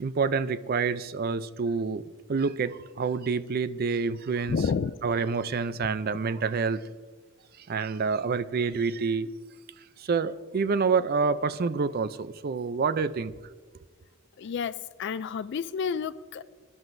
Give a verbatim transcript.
important requires us to look at how deeply they influence our emotions and uh, mental health and uh, our creativity, so even our uh, personal growth also. So what do you think? Yes, and hobbies may look